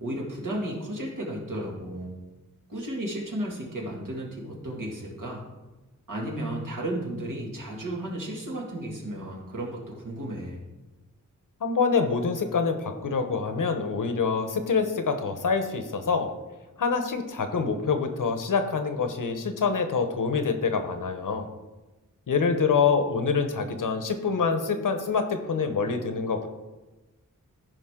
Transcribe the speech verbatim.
오히려 부담이 커질 때가 있더라고. 꾸준히 실천할 수 있게 만드는 팁 어떤 게 있을까? 아니면 다른 분들이 자주 하는 실수 같은 게 있으면 그런 것도 궁금해. 한 번에 모든 습관을 바꾸려고 하면 오히려 스트레스가 더 쌓일 수 있어서 하나씩 작은 목표부터 시작하는 것이 실천에 더 도움이 될 때가 많아요. 예를 들어 오늘은 자기 전 십 분만 스마트폰을 멀리 두는 것